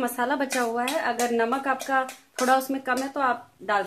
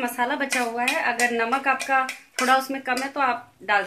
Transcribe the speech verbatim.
मसाला बचा हुआ है, अगर नमक आपका थोड़ा उसमें कम है तो आप डाल